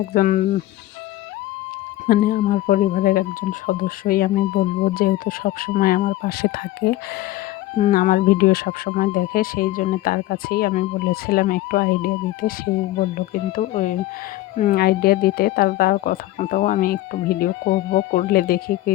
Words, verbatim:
একজন মানে আমার পরিবারের একজন সদস্যই আমি বলবো, যেহেতু সবসময় আমার পাশে থাকে, আমার ভিডিও সব সময় দেখে, সেই জন্য তার কাছেই আমি বলেছিলাম একটু আইডিয়া দিতে। সেই বলল কিন্তু ওই আইডিয়া দিতে, তার তার কথা মতো আমি একটু ভিডিও করব, করলে দেখি কি